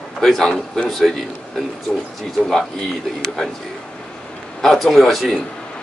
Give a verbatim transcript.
非常分水岭、很重具重大意义的一个判决。它的重要性